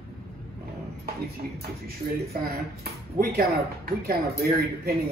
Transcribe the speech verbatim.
Uh, if you if you shred it fine, we kind of we kind of vary depending